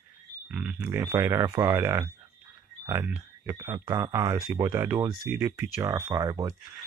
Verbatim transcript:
Mm-hmm. Then find her father, and you can all see, but I don't see the picture of her, but